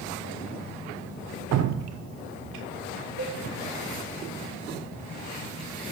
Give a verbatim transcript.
(no speech)